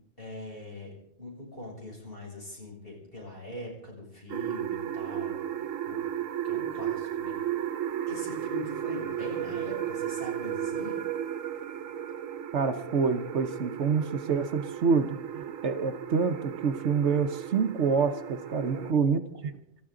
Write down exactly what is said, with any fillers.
é, um, um contexto mais assim, pe- pela época do filme e tal, o- que é um clássico, né? Esse filme foi bem na época, você sabe me dizer? Cara, foi, foi sim, foi um sucesso absurdo. É, é tanto que o filme ganhou cinco Oscars, cara, incluindo de